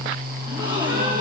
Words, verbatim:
(no speech)